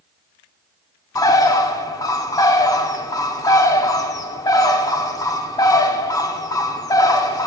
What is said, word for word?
(no speech)